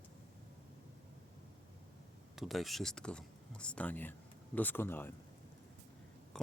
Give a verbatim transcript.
Tutaj wszystko w stanie doskonałym.